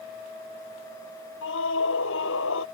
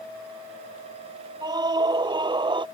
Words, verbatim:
(no speech)